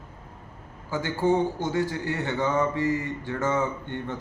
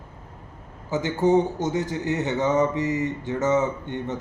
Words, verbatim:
ਆ ਦੇਖੋ ਉਹਦੇ 'ਚ ਇਹ ਹੈਗਾ ਵੀ ਜਿਹੜਾ ਇਹ